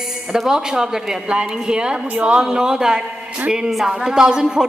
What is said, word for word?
The workshop that we are planning here, you all know that in uh, two thousand fourteen